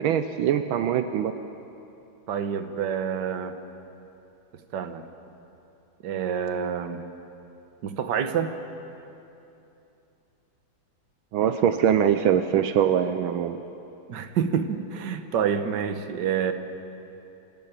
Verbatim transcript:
ماشي، ينفع مهاجم برضه. طيب آه، استنى. آه، مصطفى عيسى. هو اسمه اسلام عيسى بس مش هو يعني عموما. طيب ماشي. آه،